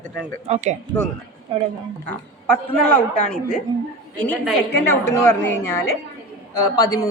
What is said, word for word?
പത്തുന്നുള്ള ഔട്ടാണ് ഇത്. ഇനി second out എന്ന് പറഞ്ഞു കഴിഞ്ഞാല് പതിമൂന്ന്